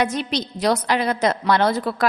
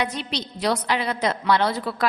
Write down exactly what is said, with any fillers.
G P Jose Azhakath, Manoj Kokkad